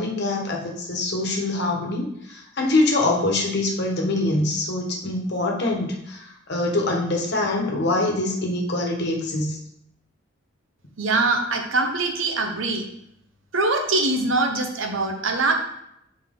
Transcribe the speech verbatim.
economic gap affects the social harmony and future opportunities for the millions. So it's important uh, to understand why this inequality exists. Yeah, I completely agree. Poverty is not just about a lack